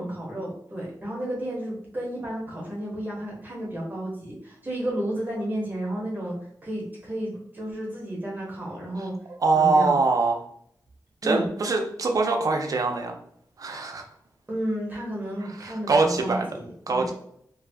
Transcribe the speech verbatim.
烤肉，对，然后那个店就是跟一般烤串店不一样，它看着比较高级，就一个炉子在你面前，然后那种可以可以就是自己在那烤，然后嗯这样，哦，这嗯不是淄博烧烤也是这样的呀，嗯，他可能看的比高较级版的，高级高级。